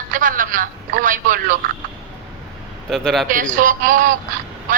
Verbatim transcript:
পারলাম না, ঘুমাই পড়লো। তাদের রাতে চোখ মুখ